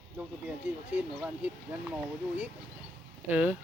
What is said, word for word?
ลงทะเบียนฉีดวัคซีนวันอาทิตย์ยันหมออยู่อีกเออ